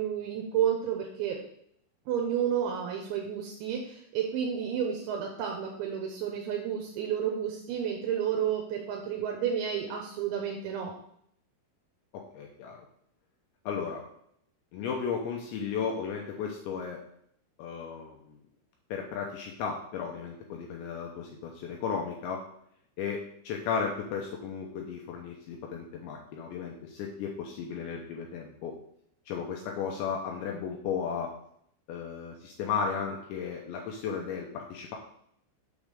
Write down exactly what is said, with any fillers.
incontro perché ognuno ha i suoi gusti e quindi io mi sto adattando a quello che sono i suoi gusti i loro gusti, mentre loro, per quanto riguarda i miei, assolutamente no. Okay, chiaro. Allora, il mio primo consiglio, ovviamente questo è, uhm, per praticità, però ovviamente poi dipende dalla tua situazione economica, è cercare al più presto comunque di fornirsi di patente macchina, ovviamente se ti è possibile nel breve tempo. Diciamo questa cosa andrebbe un po' a, uhm, sistemare anche la questione del partecipa